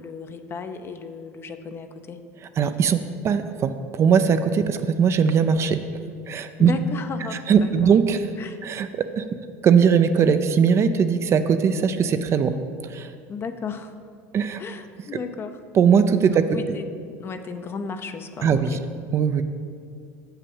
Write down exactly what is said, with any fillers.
Le ripaille et le le japonais à côté? Alors ils sont pas enfin pour moi c'est à côté parce qu'en fait moi j'aime bien marcher. D'accord, d'accord. Donc, comme diraient mes collègues: «Si Mireille te dit que c'est à côté, sache que c'est très loin». D'accord. D'accord. Pour moi tout est à Donc oui, tu côté. es ouais, tu es une grande marcheuse, quoi. Ah oui, oui, oui.